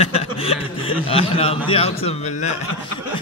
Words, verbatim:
انا مضيع اقسم بالله.